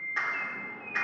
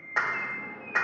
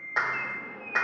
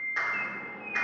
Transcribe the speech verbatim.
(no speech)